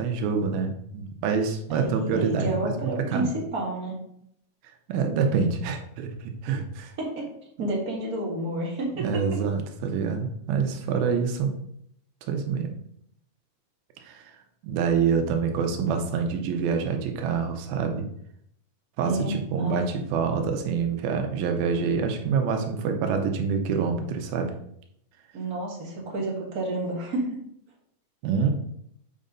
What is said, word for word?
em jogo, né? Mas não é tão É, e prioridade, é mas o, é o complicado. principal, né? É, depende. Depende do humor. É, exato, tá ligado? Mas fora isso, só isso mesmo. Daí eu também gosto bastante de viajar de carro, sabe? Faço É, tipo um bate e ah, volta, assim, via- já viajei, acho que meu máximo foi parada de mil quilômetros, sabe? nossa, isso é coisa pra caramba. Hum?